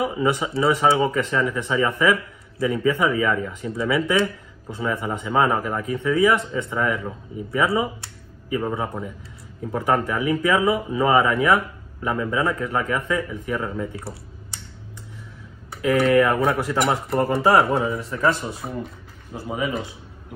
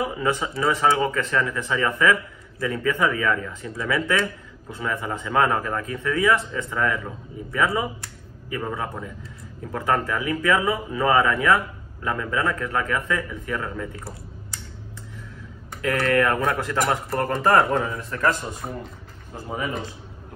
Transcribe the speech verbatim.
No es, no es algo que sea necesario hacer de limpieza diaria, simplemente pues una vez a la semana o cada quince días extraerlo, limpiarlo y volverlo a poner. Importante, al limpiarlo no arañar la membrana, que es la que hace el cierre hermético. Eh, ¿Alguna cosita más que puedo contar? Bueno, en este caso son los modelos